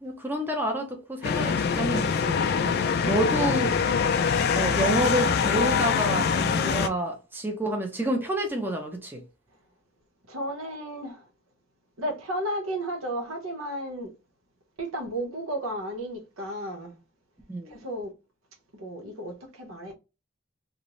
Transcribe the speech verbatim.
그런 대로 알아듣고 생각을 못하는 너도 어, 영어를 배우다가 좋아지고 하면서 지금 편해진 거잖아, 그치? 저는 네 편하긴 하죠. 하지만 일단 모국어가 아니니까 음. 계속 뭐 이거 어떻게 말해?